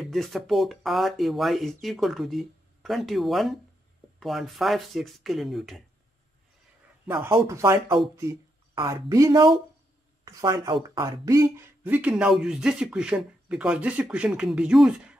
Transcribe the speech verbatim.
the support R A Y is equal to the twenty-one point five six kilonewton. Now how to find out the R B now? To find out R B, we can now use this equation, because this equation can be used